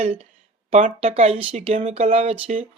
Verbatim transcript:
પાઠ ટકા EC chemical આવે છે।